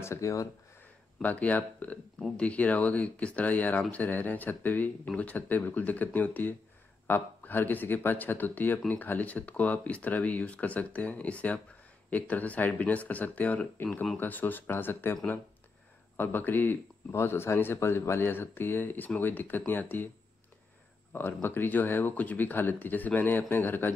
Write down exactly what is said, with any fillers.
सके। और बाकी आप देख ही रहा होगा कि किस तरह ये आराम से रह रहे हैं छत पे भी, इनको छत पे बिल्कुल दिक्कत नहीं होती है। आप हर किसी के पास छत होती है, अपनी खाली छत को आप इस तरह भी यूज़ कर सकते हैं। इससे आप एक तरह से साइड बिजनेस कर सकते हैं और इनकम का सोर्स बढ़ा सकते हैं अपना। और बकरी बहुत आसानी से पाली जा सकती है, इसमें कोई दिक्कत नहीं आती है। और बकरी जो है वो कुछ भी खा लेती है। जैसे मैंने अपने घर का